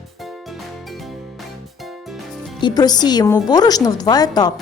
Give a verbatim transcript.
І просіємо борошно в два етапи.